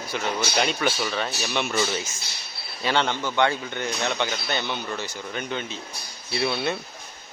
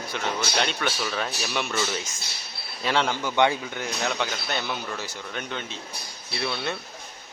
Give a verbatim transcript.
சொல்கிறது ஒரு கணிப்பில் சொல்கிறேன், எம்எம் ரோடு வைஸ். ஏன்னா நம்ம பாடி பில்டர் வேலை பார்க்குறது தான் எம்எம் ரோடு வைஸ் வரும். ரெண்டு வண்டி, இது ஒன்று,